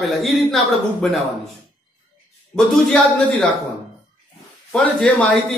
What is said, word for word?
એ રીતના આપણે બુક બનાવવાની છે. બધું જ યાદ નથી રાખવાનું, પણ જે માહિતી